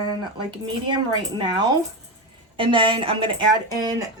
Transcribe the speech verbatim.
And like medium right now. And then I'm going to add in